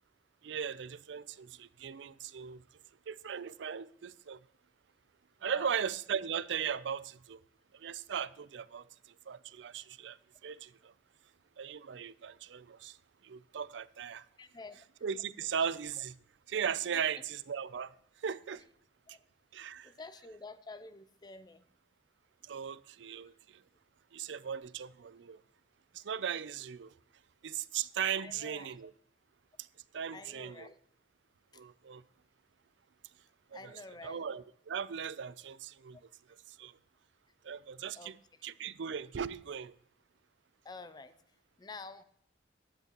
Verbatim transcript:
Yeah, the different teams, so gaming teams, different, different, different. This thing. I don't know why your sister did not tell you about it though. I mean, your sister had told you about it. In fact, Chula, she should have preferred you now. That you, man, you can join us. You talk and tire. Eh, So you think it sounds easy. So you are saying how it is now, man. she said she would actually refer me. Okay, okay. You said want the chop money. Oh. It's not that easy. Oh. It's time I know, draining. Oh. It's time I know, draining. right? Mm-hmm. I know, Honestly, that right? one we have less than twenty minutes left. So thank God. Just keep Okay. keep it going. Keep it going. All right. Now,